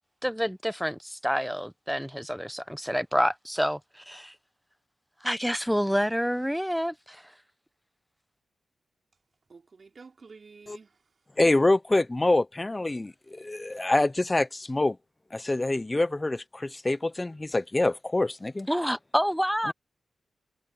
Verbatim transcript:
of a different style than his other songs that I brought. So I guess we'll let her rip. Oakley dokley. Hey, real quick, Mo. Apparently, uh, I just had Smoke. I said, "Hey, you ever heard of Chris Stapleton?" He's like, "Yeah, of course, nigga." Oh wow!